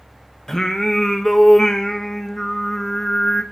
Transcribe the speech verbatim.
boom.